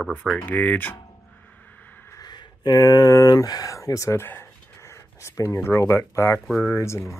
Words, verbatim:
Harbor Freight gauge. And like I said, spin your drill back backwards and